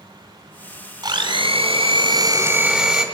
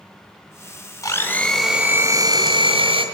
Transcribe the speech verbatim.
(no speech)